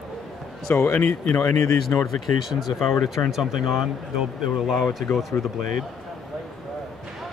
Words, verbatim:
So any, you know, any of these notifications, if I were to turn something on, they'll, it would allow it to go through the blade.